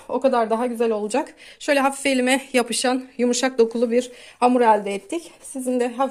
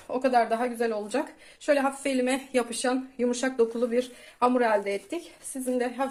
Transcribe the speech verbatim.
o kadar daha güzel olacak. Şöyle hafif elime yapışan yumuşak dokulu bir hamur elde ettik. Sizin de hafif